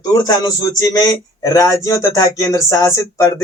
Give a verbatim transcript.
चतुर्थ अनुसूची में राज्यों तथा केंद्र शासित प्रदेश